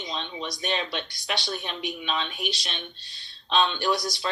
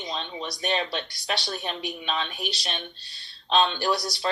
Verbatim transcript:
Everyone who was there, but especially him being non-Haitian, um, it was his first